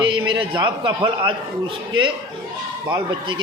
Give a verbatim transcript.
ये मेरा जाप का फल आज उसके बाल बच्चे के